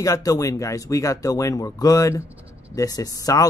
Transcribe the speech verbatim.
We got the win, guys. We got the win. We're good. This is solid.